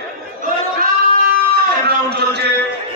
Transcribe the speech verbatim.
Round চলছে।